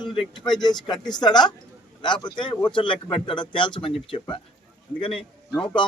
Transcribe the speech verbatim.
Rectify చేసి కట్టిస్తాడా లేకపోతే voucher లెక్క పెడతాడా తేల్చమని చెప్పి చెప్పా. అందుకని నో